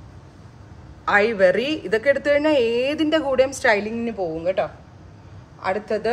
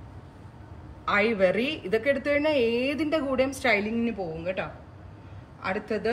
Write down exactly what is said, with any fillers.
Ivory ഇതൊക്കെ എടുത്തു കഴിഞ്ഞാൽ ഏതിൻ്റെ കൂടെയും സ്റ്റൈലിങ്ങിന് പോകും കേട്ടോ. അടുത്തത്